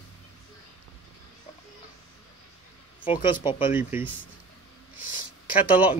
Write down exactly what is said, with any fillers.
Focus properly, please. Catalog